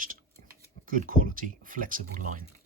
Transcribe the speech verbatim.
good quality flexible line.